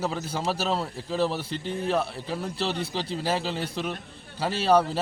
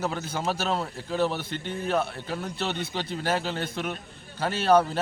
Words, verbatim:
ప్రతి సంవత్సరం ఎక్కడో సిటీ ఎక్కడి నుంచో తీసుకొచ్చి వినాయకులను వేస్తారు, కానీ ఆ వినాయక